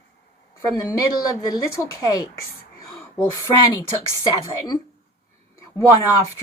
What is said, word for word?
from the middle of the little cakes. Well, Franny took seven, one after